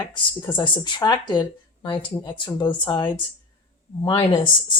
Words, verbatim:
x, because I subtracted nineteen x from both sides, minus